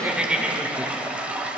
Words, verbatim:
(no speech)